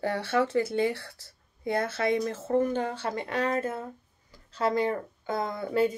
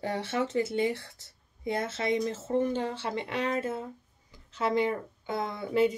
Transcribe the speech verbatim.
uh, goudwit licht. Ja, ga je meer gronden, ga meer aarde, ga meer uh, mediteren.